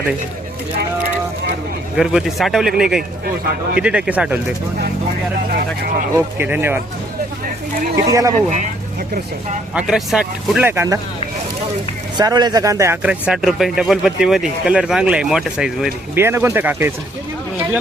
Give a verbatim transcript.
घरगुती साठवले की नाही काही? किती टक्के साठवले? ओके धन्यवाद. किती गेला भाऊ? अकराशे साठ. कुठला आहे कांदा? सारोळ्याचा कांदा आहे. अकराशे साठ रुपये डबल पत्तीमध्ये. कलर चांगला आहे, मोठ्या साईज मध्ये. बियाणं कोणतं काकायचं?